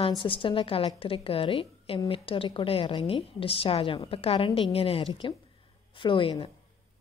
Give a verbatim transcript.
ട്രാൻസിസ്റ്ററിൻ്റെ കളക്ടറിൽ കയറി എമിറ്ററിൽ കൂടെ ഇറങ്ങി ഡിസ്ചാർജ് ആകും. അപ്പോൾ കറണ്ട് ഇങ്ങനെ ആയിരിക്കും ഫ്ലോ ചെയ്യുന്നത്.